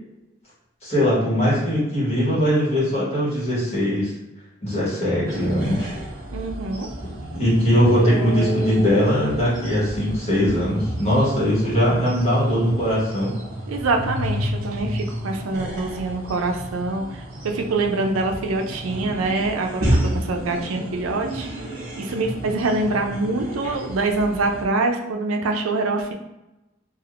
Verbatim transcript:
sei lá, por mais que, que viva, vai viver só até os dezesseis, dezessete, vinte. Uhum. E que eu vou ter que me despedir dela daqui a cinco, seis anos. Nossa, isso já, já me dá uma dor no coração. Exatamente, eu também fico com essa dorzinha no coração. Eu fico lembrando dela filhotinha, né? Agora eu tô com essas gatinhas filhote. Isso me faz relembrar muito dez anos atrás, quando minha cachorra era uma